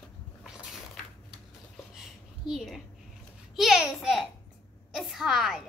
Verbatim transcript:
Here. Here is it. It's hard.